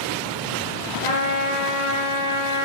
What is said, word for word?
(no speech)